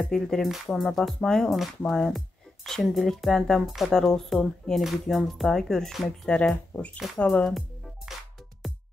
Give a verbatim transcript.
bildirim butonuna basmayı unutmayın. Şimdilik benden bu kadar olsun. Yeni videomuzda görüşmek üzere. Hoşça kalın.